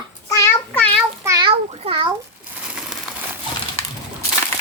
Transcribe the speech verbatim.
Cao cao cao cao.